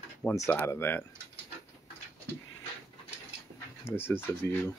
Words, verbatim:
one side of that. This is the view.